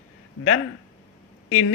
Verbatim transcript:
Dan ini